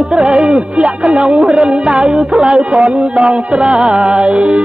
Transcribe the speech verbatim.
ត្រូវលាក់ក្នុងរំដៅខ្លៅផនដងស្រ័យ